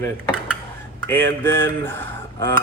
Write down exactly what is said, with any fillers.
And then uh,